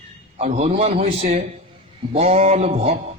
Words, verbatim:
আর হনুমান হইছে বল ভক্ত।